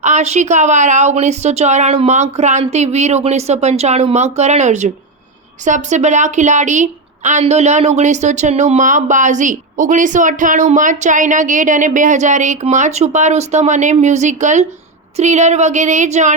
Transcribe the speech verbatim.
આશિકા વારા ઓગણીસો ચોરાણુંમાં, ક્રાંતિવીર ઓગણીસો પંચાણુંમાં, કરણ અર્જુન સબસે બડા ખિલાડી આંદોલન ઓગણીસો છન્નુંમાં, બાઝી ઓગણીસો અઠ્ઠાણુંમાં, ચાઇના ગેટ અને બે હજાર એકમાં છુપા રુસ્તમ અને મ્યુઝિકલ થ્રિલર વગેરે જાણ